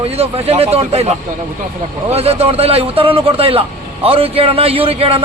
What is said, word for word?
ಇದು ಫ್ಯಾಷನ್ ತೊಗೊಳ್ತಾ ಇಲ್ಲ, ತೊಗೊಳ್ತಾ ಇಲ್ಲ, ಉತ್ತರವನ್ನು ಕೊಡ್ತಾ ಇಲ್ಲ. ಅವ್ರಿಗೆ ಕೇಳೋಣ, ಇವ್ರಿಗೆ ಕೇಳೋಣ.